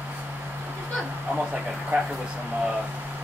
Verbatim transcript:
Almost like a cracker with some uh,